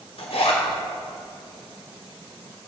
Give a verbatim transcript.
(no speech)